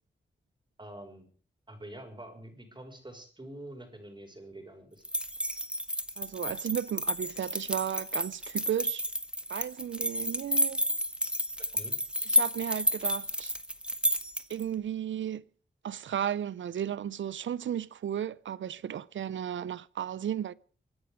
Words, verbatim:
Ähm, aber ja, wa wie wie kommt's, dass du nach Indonesien gegangen bist? Also, als ich mit'm Abi fertig war, ganz typisch, reisen gehen, yay. Mhm. Ich habe mir halt gedacht, irgendwie Australien und Neuseeland und so ist schon ziemlich cool, aber ich würde auch gerne nach Asien, weil